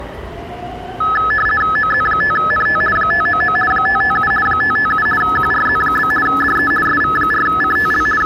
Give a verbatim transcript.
(no speech)